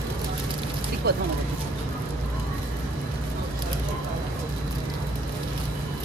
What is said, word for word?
一個頼む。